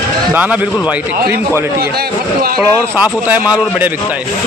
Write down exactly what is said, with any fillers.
दाना बिल्कुल वाइट है, क्रीम क्वालिटी है, थोड़ा और साफ़ होता है माल और बढ़िया बिकता है।